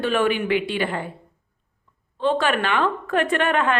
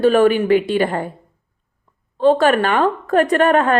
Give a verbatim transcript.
दुलौरीन बेटी रहाय, ओकर नाव कचरा रहाय।